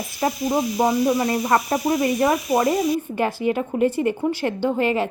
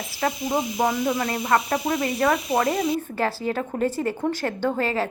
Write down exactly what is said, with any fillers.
গ্যাসটা পুরো বন্ধ, মানে ভাপটা পুরো বেরিয়ে যাওয়ার পরে আমি গ্যাস ইয়েটা খুলেছি, দেখুন সেদ্ধ হয়ে গেছে।